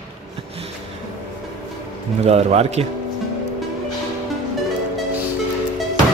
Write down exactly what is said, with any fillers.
Nu, vēl ir varki.